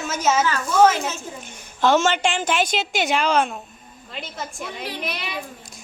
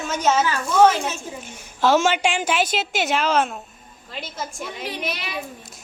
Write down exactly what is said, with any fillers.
મજા આવે કોઈ નથી. હવે મારો ટાઈમ થાય છે તે જવાનો ઘડીક જ છે રહીને